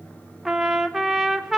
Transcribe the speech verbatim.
(no speech)